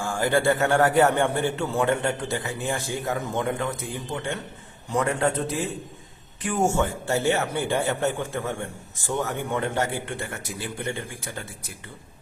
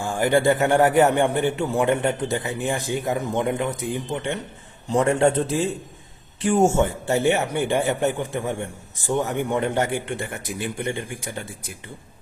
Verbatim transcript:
এটা দেখানোর আগে আমি আপনাদের একটু মডেলটা একটু দেখাই নিয়ে আসি, কারণ মডেলটা হচ্ছে ইম্পর্টেন্ট। মডেলটা যদি কিউ হয় তাইলে আপনি এটা অ্যাপ্লাই করতে পারবেন। সো আমি মডেলটা আগে একটু দেখাচ্ছি, নেম প্লেটের পিকচারটা দিচ্ছি একটু।